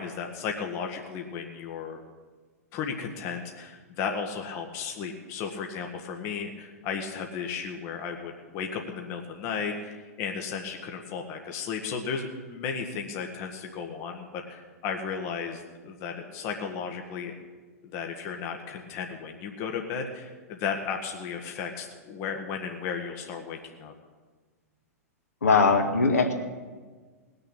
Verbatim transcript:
is that psychologically when you're pretty content, that also helps sleep. So for example, for me, I used to have the issue where I would wake up in the middle of the night and essentially couldn't fall back asleep. So there's many things that tends to go on, but I realized that psychologically, that if you're not content when you go to bed, that absolutely affects where, when and where you'll start waking up. Wow, you